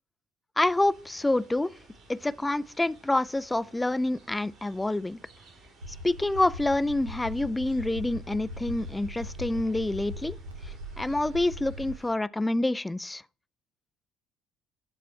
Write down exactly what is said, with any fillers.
I hope so too. It's a constant process of learning and evolving. Speaking of learning, have you been reading anything interestingly lately? I'm always looking for recommendations.